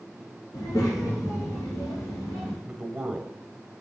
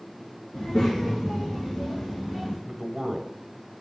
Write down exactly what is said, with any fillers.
with the world.